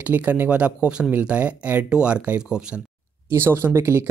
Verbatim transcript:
Click करने के बाद आपको ऑप्शन मिलता है ऐड टू आर्काइव का ऑप्शन। इस ऑप्शन पे क्लिक